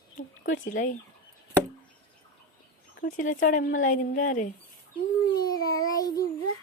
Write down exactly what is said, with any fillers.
कुर्सीलाई कुर्सीलाई चढाइमा लगाइदिउँ र अरे